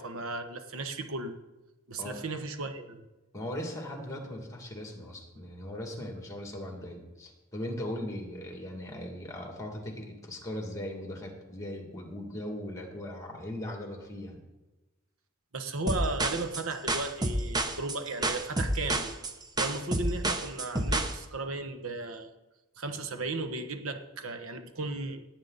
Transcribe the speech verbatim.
فما لفيناش فيه كله، بس اه لفينا فيه شويه. ما هو لسه لحد دلوقتي ما فتحش رسمي اصلا، يعني هو رسمي هيبقى شهر سبعة الجاي. طب انت قول لي، يعني يعني قطعت تيك- التذكرة ازاي ودخلت ازاي و- والجو والاجواء ايه اللي عجبك فيه يعني؟ بس هو غالبا فتح دلوقتي جروب، يعني فتح كامل. هو المفروض ان احنا كنا عاملين التذكره باين ب خمسة وسبعين، وبيجيب لك يعني بتكون